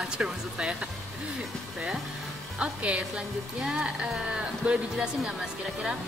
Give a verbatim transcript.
Termasuk saya. Gitu ya. Oke, selanjutnya uh, boleh dijelasin nggak Mas, kira-kira